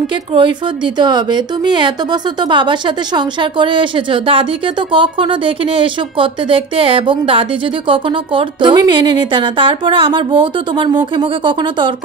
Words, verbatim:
কে কৈফিয়ত দিতে হবে। তুমি এত বছর তো বাবার সাথে সংসার করে এসেছো, দাদিকে তো কখনো দেখিনি এসব করতে দেখতে, এবং দাদি যদি কখনো করতো তুমি মেনে নিতে না। তারপরে আমার বউ তো তোমার মুখে মুখে কখনো তর্ক